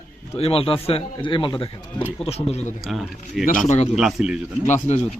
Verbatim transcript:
তো এই মালটা আছে, এই যে এই মালটা দেখেন কত সুন্দর জুতা দেখেন, দেড়শো টাকা জুতা, গ্লাসিলের জুতা, গ্লাসিলের জুতা